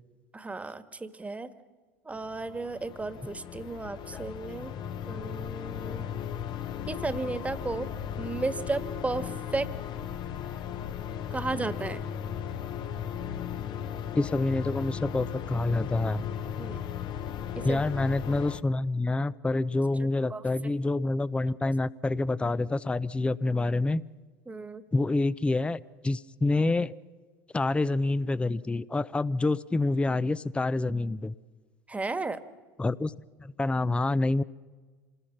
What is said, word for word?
हाँ ठीक है। और एक और पूछती हूँ आपसे मैं। हम्म, इस अभिनेता को मिस्टर परफेक्ट कहा जाता है। इस अभिनेता को मिस्टर परफेक्ट कहा जाता है? हम्म, इस यार अभि- मैंने इतना तो सुना नहीं है, पर जो मिस्टर मुझे लगता है कि परफेक्ट। जो मतलब वन टाइम एक्ट करके बता देता सारी चीजें अपने बारे में, हम्म। वो एक ही है जिसने तारे जमीन पे करी थी, और अब जो उसकी मूवी आ रही है सितारे जमीन पे। है। और उस एक्टर का नाम, हाँ, नई